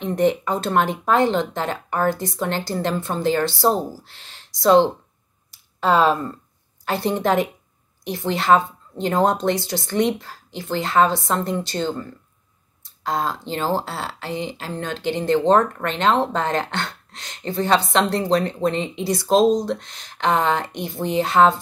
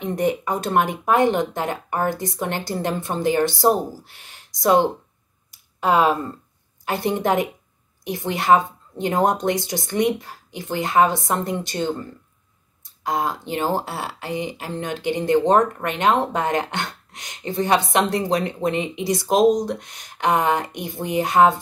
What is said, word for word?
in the automatic pilot that are disconnecting them from their soul. So um, I think that if we have, you know, a place to sleep, if we have something to, uh, you know, uh, I, I'm not getting the word right now, but uh, if we have something when, when it is cold, uh, if we have